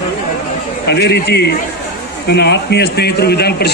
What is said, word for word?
ಅದೇ ರೀತಿ ನನ್ನ ಆತ್ಮೀಯ ಸ್ನೇಹಿತರು ವಿಧಾನ ಪರಿಷತ್